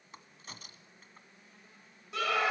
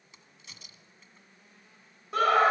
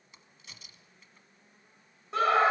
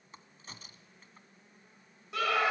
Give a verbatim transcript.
(no speech)